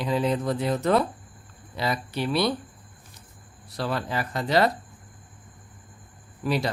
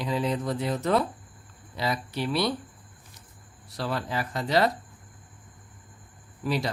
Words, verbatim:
এখানে লিখে দেবো যেহেতু এক কিমি সমান এক হাজার মিটার।